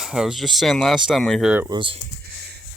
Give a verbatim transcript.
I was just saying last time we were here it was